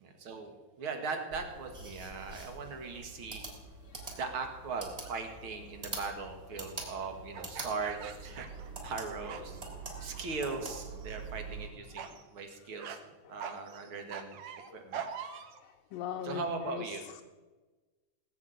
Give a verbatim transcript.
Yeah. So yeah, that that was me. Uh, I want to really see the actual fighting in the battlefield of you know swords, arrows, skills. They're fighting it using my skills uh, rather than equipment. Wow, So how about you? nice.